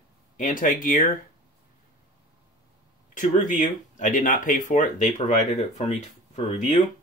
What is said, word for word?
anti-gear to review. I did not pay for it. They provided it for me to, for review.